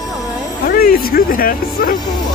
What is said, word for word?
How do you do that? It's so cool.